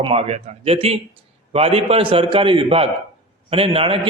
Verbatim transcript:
આવ્યા હતા, જેથી વાદી પર સરકારી વિભાગ અને નાણાકીય